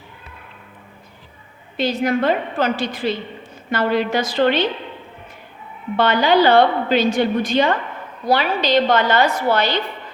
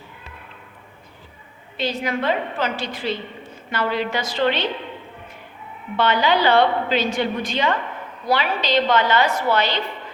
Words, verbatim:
Page number twenty-three. Now read the story. Bala loved brinjal bhujia. One day Bala's wife